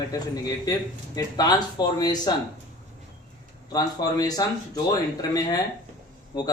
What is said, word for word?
Negative. ये transformation transformation जो inter में है